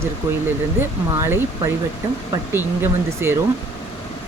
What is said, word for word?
கோயிலிலிருந்து மாலை பரிவட்டம் பட்டு இங்கே வந்து சேரும்.